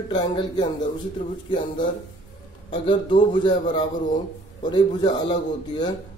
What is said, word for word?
triangle के अंदर, उसी त्रिभुज के अंदर अगर दो भुजाएं बराबर हो और एक भुजा अलग होती है